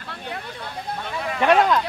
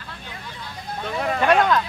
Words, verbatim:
Jangan lah.